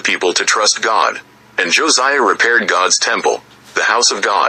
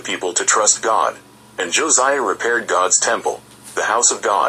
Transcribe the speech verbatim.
people to trust God. And Josiah repaired God's temple, the house of God.